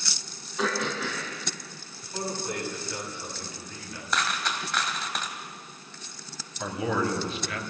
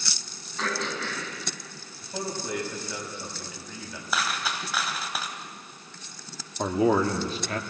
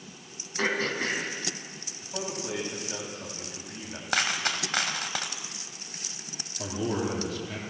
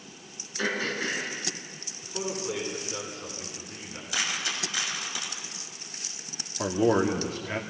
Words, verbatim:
Photoplays have done something to revamp. Our Lord was at